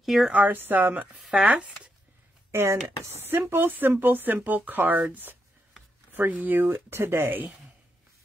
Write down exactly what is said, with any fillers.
Here are some fast and simple, simple, simple cards for you today.